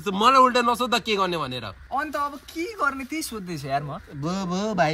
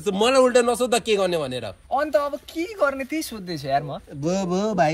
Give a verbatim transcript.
मलाई उल्टा नसोध्दा के गर्ने भनेर अन्त अब के गर्ने त्यही सोध्दै छु यार म। ब ब भाइ